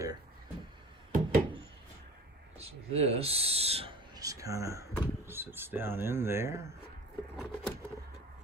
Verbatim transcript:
there. So this just kind of sits down in there.